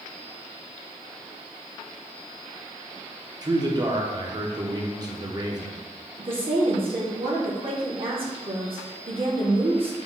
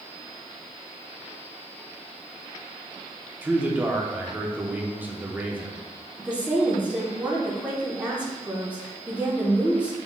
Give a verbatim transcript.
Through the dark I heard the wings of the raven. The same instant, one of the quaking asp groves began to move